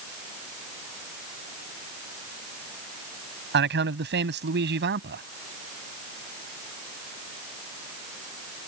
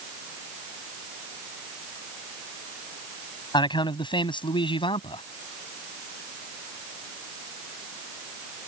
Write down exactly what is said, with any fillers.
On account of the famous Luigi Vampa.